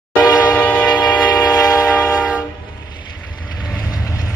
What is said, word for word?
(no speech)